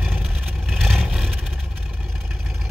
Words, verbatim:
(no speech)